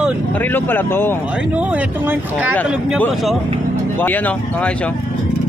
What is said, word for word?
Relo pala to. Ay no, ito nga yung catalog niya, boss, oh. Yan, oh, mga iso.